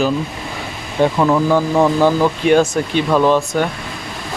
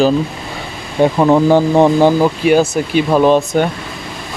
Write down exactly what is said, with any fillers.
এখন অন্যান্য অন্যান্য কি আছে, কি ভালো আছে।